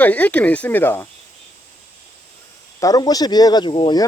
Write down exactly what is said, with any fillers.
있기는 있습니다. 다른 곳에 비해 가지고